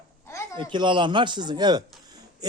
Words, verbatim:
Evet, evet. Ekili alanlar sizin. Evet.